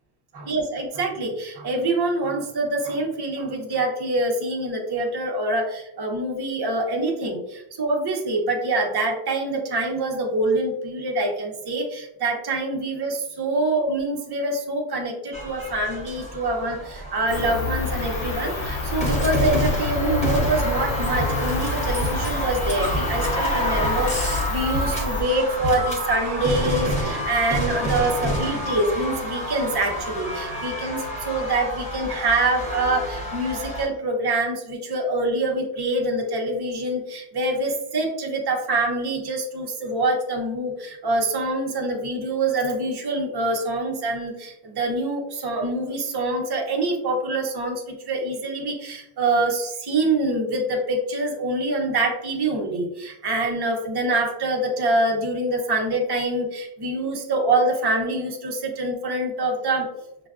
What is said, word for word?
Yes, exactly. Everyone wants the, the same feeling which they are the, seeing in the theater or a, a movie, uh, anything. So obviously, but yeah, that time, the time was the golden period, I can say. That time we were so, means we were so connected to our family, to our, our loved ones and everyone. So because the entertainment mode was not much, only the television was there. We, I still remember we used to wait for the Sundays and the some weekdays, means weekends actually, weekends, so that we can have uh, musical programs which were earlier we played on the television, where we sit with our family just to s- watch the mo- uh, songs and the videos and the visual uh, songs and the new song, movie songs, or any popular songs which were easily be uh, seen with the pictures only on that T V only. And uh, then after that, uh, during the Sunday time, we used to, all the family used to sit in front of the